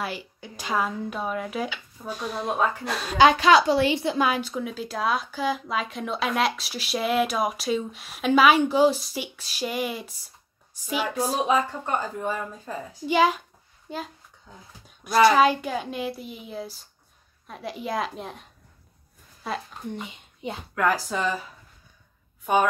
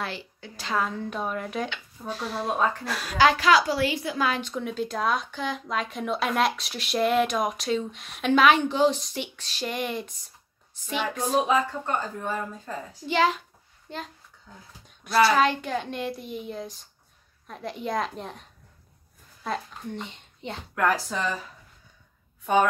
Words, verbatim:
like tanned already. Am I going to look like an idiot? I can't believe that mine's going to be darker, like an, an extra shade or two. And mine goes six shades. Six. Right, do I look like I've got everywhere on my face? Yeah, yeah. Okay. Just right. Try and get near the ears. Like that, yeah, yeah. Like, yeah. Right, so, for